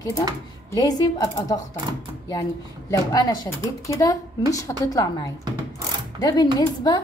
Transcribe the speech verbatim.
كده لازم ابقى ضاغطه، يعني لو انا شديت كده مش هتطلع معايا. ده بالنسبه